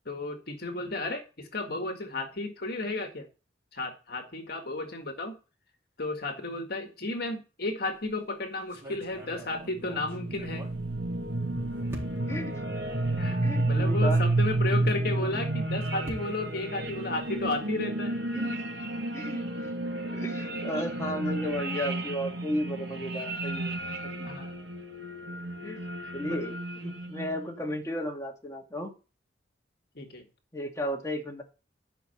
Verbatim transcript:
तो टीचर बोलते हैं, अरे इसका बहुवचन हाथी थोड़ी रहेगा क्या, छात्र हाथी का बहुवचन बताओ। तो छात्र बोलता है, जी मैम, एक हाथी को पकड़ना मुश्किल है, दस हाथी तो नामुमकिन है। मतलब वो शब्द में प्रयोग करके बोला कि दस हाथी बोलो कि एक हाथी बोलो, हाथी तो हाथी रहता है। हाँ मैंने वही आपकी बात को ये पता लगा सही। चलिए मैं आपको कमेंट्री वाला मजाक सुनाता हूँ। ठीक है। ये क्या होता है, एक बंदा